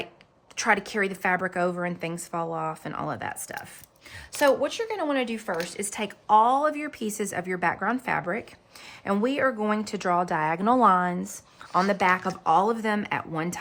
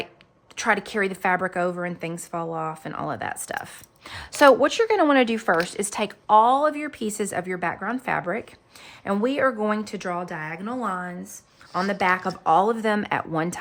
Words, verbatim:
try to carry the fabric over and things fall off and all of that stuff. So what you're going to want to do first is take all of your pieces of your background fabric, and we are going to draw diagonal lines on the back of all of them at one time.